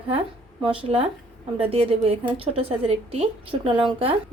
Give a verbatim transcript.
হ্যাঁ মশলা আমরা দিয়ে দেবো এখানে ছোট সাইজের একটি শুকনো লঙ্কা,